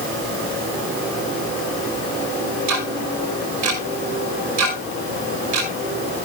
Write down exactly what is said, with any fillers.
(no speech)